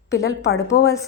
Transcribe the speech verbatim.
పిల్లలు పడిపోవాల్సి